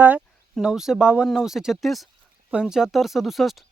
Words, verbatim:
आहे नऊशे बावन्न नऊशे छत्तीस पंच्याहत्तर सदुसष्ट